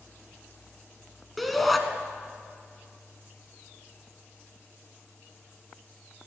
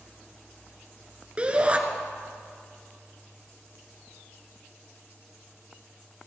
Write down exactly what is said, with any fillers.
(no speech)